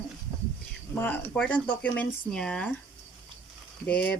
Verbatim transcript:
mga important documents niya. Then,